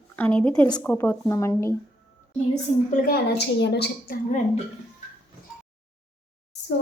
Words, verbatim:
అనేది తెలుసుకోబోతున్నామండి. నేను సింపుల్గా ఎలా చేయాలో చెప్తాను రండి. సో